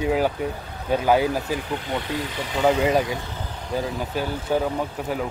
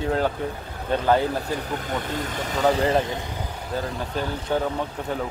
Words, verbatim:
वेळ लागतो. जर लाईन नसेल खूप मोठी तर थोडा वेळ लागेल, जर नसेल तर मग कसं लवकर